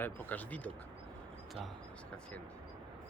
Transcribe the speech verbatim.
Pokaż widok. Tak. Z haciendy.